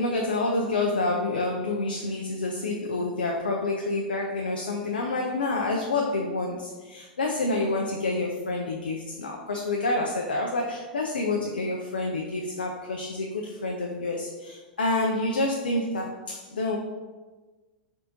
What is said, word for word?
You know, getting all those girls that um, do wish lists is as if oh they are publicly begging or something. I'm like, nah, it's what they want. Let's say now you want to get your friend a gift now. Because for the guy that said that, I was like, let's say you want to get your friend a gift now because she's a good friend of yours, and you just think that no,